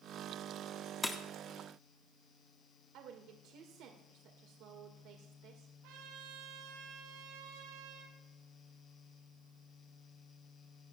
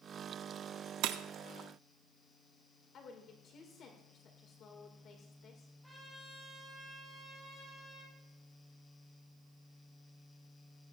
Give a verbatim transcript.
I wouldn't give two cents for such a slow old place as this.